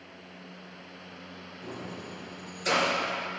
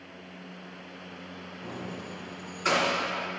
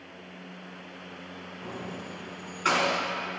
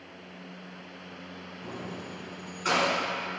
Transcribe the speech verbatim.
(no speech)